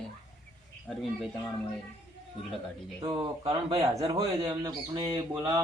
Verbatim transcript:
અરવિંદભાઈ તમારા ગુજરાત કાઢી જાય તો કરણભાઈ હાજર હોય તો એમને કોકને બોલાવા